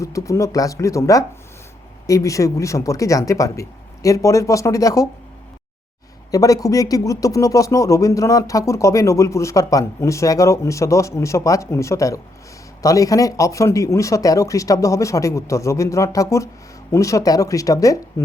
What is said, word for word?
গুরুত্বপূর্ণ ক্লাসগুলি তোমরা এই বিষয়গুলি সম্পর্কে জানতে পারবে। এরপরের প্রশ্নটি দেখো, এবারে খুবই একটি গুরুত্বপূর্ণ প্রশ্ন, রবীন্দ্রনাথ ঠাকুর কবে নোবেল পুরস্কার পান? উনিশশো এগারো, উনিশশো দশ, উনিশশো পাঁচ, উনিশশো তেরো। তাহলে এখানে অপশন ডি উনিশশো তেরো খ্রিস্টাব্দ হবে সঠিক উত্তর। রবীন্দ্রনাথ ঠাকুর উনিশশো তেরো খ্রিস্টাব্দের